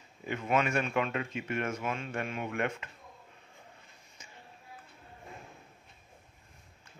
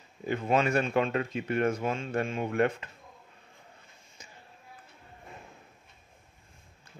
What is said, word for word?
If one is encountered, keep it as one, then move left.